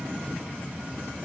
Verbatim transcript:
(no speech)